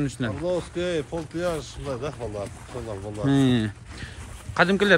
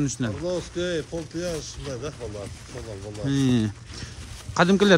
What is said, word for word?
Sizdan. Alloh xeyr, pul qilasiz sizlar, vallahi. Vallahi. Qadimkilar